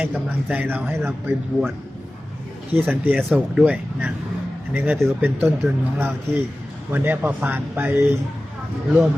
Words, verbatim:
ให้กำลังใจเราให้เราไปบวชที่สันติอโศกด้วยนะอันนี้ก็ถือว่าเป็นต้นทุนของเราที่วันนี้พอผ่านไปร่วม